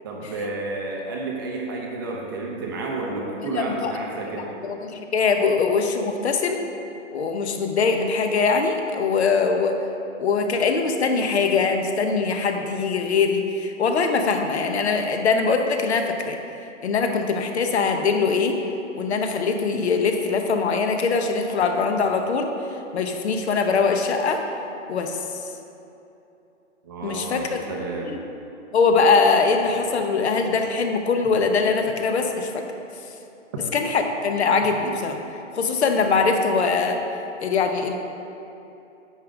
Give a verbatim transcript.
طب قال لِك أي حاجة كده والّا اتكلمتِ معاه والّا كل ده عارف إن حاجة زي كده؟ الحكاية ب وشه مبتسم ومش متضايق من حاجة يعني و و وكإنه مستني حاجة، مستني حد ييجي غيري، والله ما فاهمة يعني أنا ده أنا قُلت لك اللي أنا فاكراه، إن أنا كنت محتاسة أقدّم له إيه، وإن أنا خلّيته يلِف لفة معيّنة كده عشان يدخل على الفراندا على طول، ما يشوفنيش وأنا باروّق الشقة وبس. مش آه، فاكرة يا سلام! هو بقى إيه اللي حصل، هل ده الحلم كلّه والّا ده اللي أنا فاكراه بس، مش فاكرة. بس كان حلو، كان عاجبني بصراحة، خصوصًا لمّا عرفت هو يعني